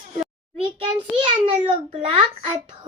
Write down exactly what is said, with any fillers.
We can see analog clock at home.